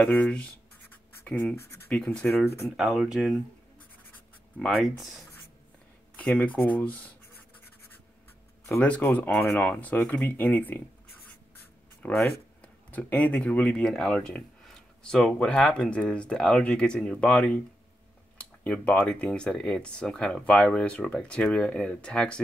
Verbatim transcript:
feathers can be considered an allergen. Mites, chemicals, the list goes on and on. So it could be anything, right? So anything could really be an allergen. So what happens is the allergy gets in your body. Your body thinks that it's some kind of virus or bacteria, and it attacks it.